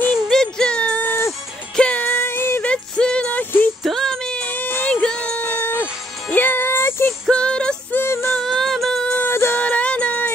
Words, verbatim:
でじゃ軽蔑な瞳が焼き殺す